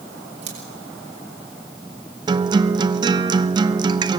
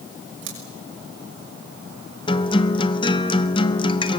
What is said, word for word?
(no speech)